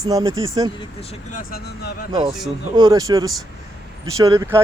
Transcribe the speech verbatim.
Ahmet iyisin? İyilik, teşekkürler. Senden ne haber? Ne olsun? Uğraşıyoruz. Bir şöyle bir kay